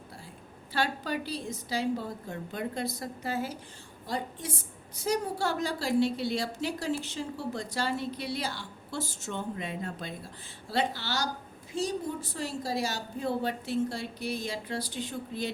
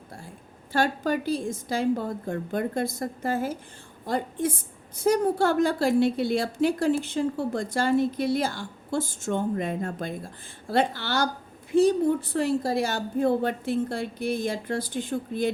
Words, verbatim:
सकता है। Third party इस टाइम बहुत गड़बड़ कर सकता है और इससे मुकाबला करने के लिए, अपने कनेक्शन को बचाने के लिए आपको स्ट्रॉन्ग रहना पड़ेगा। अगर आप भी मूड स्विंग करें, आप भी ओवर थिंक करके या ट्रस्ट इशू क्रिएट